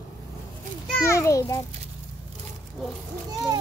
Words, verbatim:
इधर